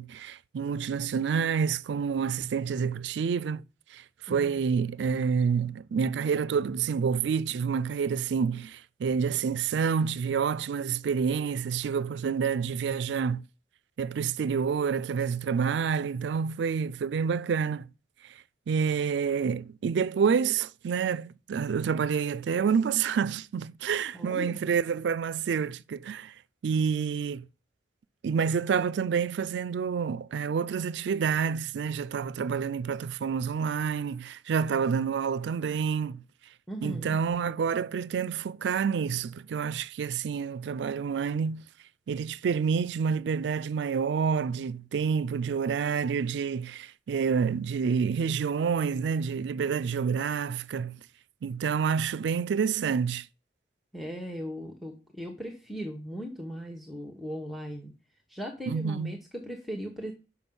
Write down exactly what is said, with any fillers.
em multinacionais como assistente executiva. Foi, é, minha carreira toda eu desenvolvi, tive uma carreira assim, é, de ascensão, tive ótimas experiências, tive a oportunidade de viajar, é, para o exterior através do trabalho, então foi, foi bem bacana. É, e depois, né, eu trabalhei até o ano passado numa Olha, empresa farmacêutica. E e- Mas eu estava também fazendo é, outras atividades, né? Já estava trabalhando em plataformas online, já estava dando aula também. uhum, Então, agora eu pretendo focar nisso, porque eu acho que assim, o trabalho online, ele te permite uma liberdade maior de tempo, de horário, de, eh, de regiões, né? De liberdade geográfica. Então, acho bem interessante. é, eu, eu, eu prefiro muito mais o, o online. Já teve Uhum, momentos que eu preferi o, pre-